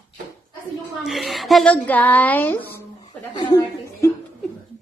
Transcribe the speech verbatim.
Hello guys.